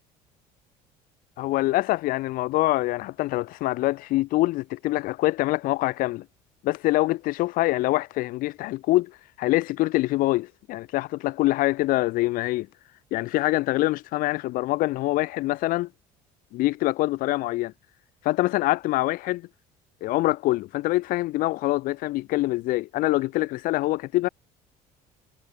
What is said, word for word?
هو للاسف يعني الموضوع، يعني حتى انت لو تسمع دلوقتي في تولز تكتب لك اكواد تعمل لك مواقع كامله، بس لو جيت تشوفها يعني لو واحد فاهم جه يفتح الكود هيلاقي السكيورتي اللي فيه بايظ، يعني تلاقي حاطط لك كل حاجه كده زي ما هي. يعني في حاجه انت غالبا مش تفهمها يعني في البرمجه، ان هو واحد مثلا بيكتب اكواد بطريقه معينه، فانت مثلا قعدت مع واحد عمرك كله، فانت بقيت فاهم دماغه خلاص، بقيت فاهم بيتكلم ازاي. انا لو جبت لك رساله هو كاتبها